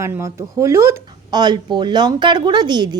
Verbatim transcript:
পরিমাণ মতো হলুদ, অল্প লঙ্কার গুঁড়ো দিয়ে দিই।